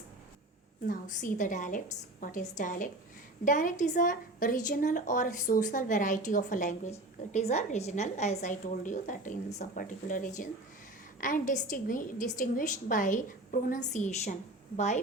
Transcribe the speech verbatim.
Now see the dialects. What is dialect? Dialect is a regional or social variety of a language. It is a regional, as I told you, that in some particular region, and distinguish, distinguished by pronunciation, by